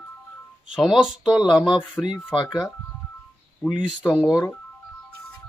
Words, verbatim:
সমস্ত লামা ফ্রি ফাঁকা পুলিশ তঙ্গর